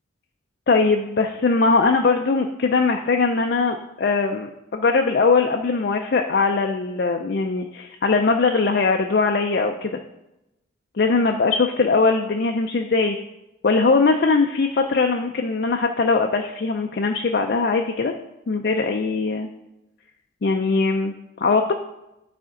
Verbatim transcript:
طيب بس ما هو انا برضو كده محتاجة ان انا آم، اجرب الاول قبل ما اوافق على ال يعني على المبلغ اللي هيعرضوه عليا او كده. لازم ابقى شفت الاول الدنيا هتمشي ازاي. ولا هو مثلا في فترة انا ممكن ان انا حتى لو قبلت فيها ممكن امشي بعدها عادي كده من غير اي يعني عواقب.